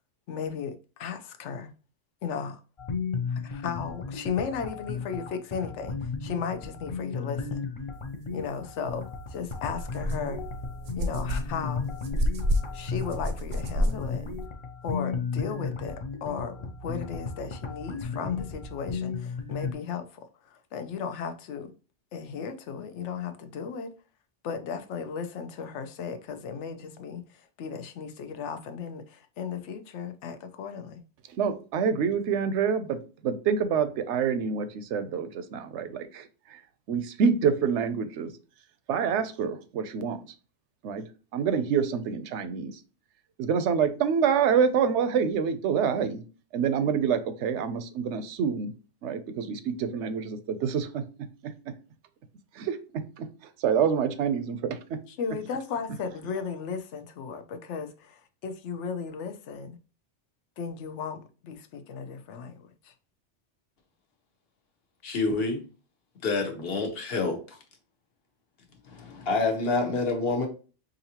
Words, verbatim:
Maybe ask her, you know, how she may not even need for you to fix anything. She might just need for you to listen, you know, so just asking her, you know, how she would like for you to handle it or deal with it, or what it is that she needs from the situation may be helpful. Now, you don't have to adhere to it. You don't have to do it, but definitely listen to her say it, because it may just be, be that she needs to get it off, and then in the future, act accordingly. No, I agree with you, Andrea, but but think about the irony in what you said though just now, right? Like we speak different languages. If I ask her what she wants, right, I'm gonna hear something in Chinese. It's gonna sound like and then I'm gonna be like, okay, I'm, I'm gonna assume, right, because we speak different languages, that this is what sorry, that was my Chinese impression. Huey, that's why I said really listen to her, because if you really listen, then you won't be speaking a different language. Huey, that won't help. I have not met a woman